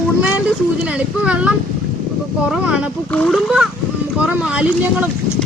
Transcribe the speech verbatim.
പൂർണ്ണേന്റെ സൂചനയാണ്. ഇപ്പൊ വെള്ളം കുറവാണ്. അപ്പൊ കൂടുമ്പോ കുറെ മാലിന്യങ്ങളും